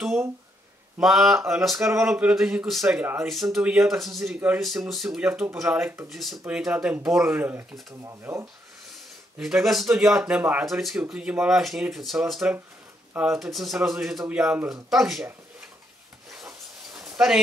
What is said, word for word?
tu má naskarovanou pyrotechniku Segra. A když jsem to viděl, tak jsem si říkal, že si musím udělat v tom pořádek, protože se podívejte na ten bordel, jaký v tom mám, jo. Takže takhle se to dělat nemá, já to vždycky uklidím, ale až někdy před Silvestrem, ale teď jsem se rozhodl, že to udělám brzo. Takže, tady